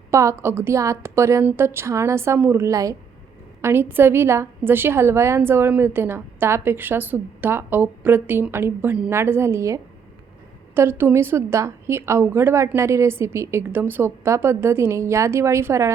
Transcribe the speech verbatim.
पाक अगदी आतपर्यंत छान असा मुरला आहे आणि चवीला जशी हलवायांजवळ मिळते ना त्यापेक्षा सुद्धा अप्रतिम आणि भन्नाट झाली आहे. तर तुम्हीसुद्धा ही अवघड वाटणारी रेसिपी एकदम सोप्या पद्धतीने या दिवाळी फराळा